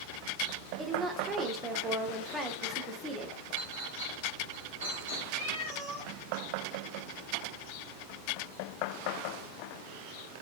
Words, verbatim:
It is not strange, therefore, when France was superseded.